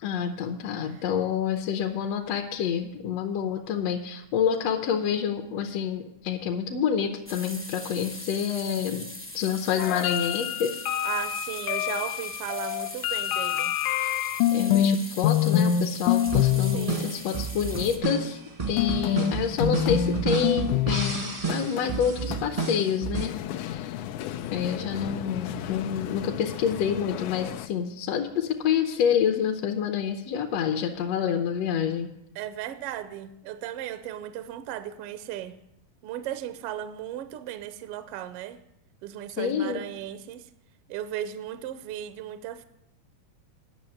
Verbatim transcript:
Ah, então tá. Então, esse eu já vou anotar aqui. Uma boa também. Um local que eu vejo, assim, é, que é muito bonito também para conhecer é os Lençóis Maranhenses. Ah, sim, eu já ouvi falar muito bem dele. Eu vejo foto, né? O pessoal postando Sim. muitas fotos bonitas. E aí eu só não sei se tem é, mais mais outros passeios, né? É, eu já não, não- nunca pesquisei muito, mas assim, só de você conhecer ali os Lençóis Maranhenses já vale, já tá valendo a viagem. É verdade. Eu também, eu tenho muita vontade de conhecer. Muita gente fala muito bem nesse local, né? Os Lençóis Sim, Maranhenses. Eu vejo muito vídeo, muita